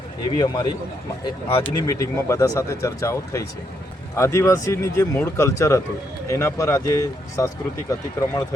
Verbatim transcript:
એવી અમારી આજની મિટિંગમાં બધા સાથે ચર્ચાઓ થઈ છે. આદિવાસીની જે મૂળ કલ્ચર હતું એના પર આજે સાંસ્કૃતિક અતિક્રમણ